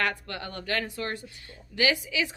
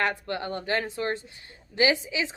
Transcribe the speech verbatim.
cats, but I love dinosaurs. Cool. This is